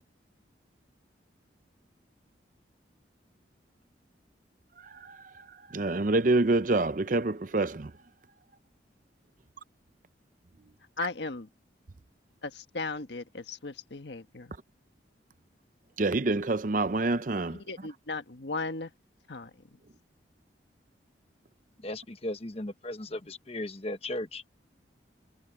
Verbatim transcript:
Yeah, I mean, they did a good job. They kept it professional. I am astounded at Swift's behavior. Yeah, he didn't cuss him out one time. He didn't, not one time. That's because he's in the presence of his peers. He's at church.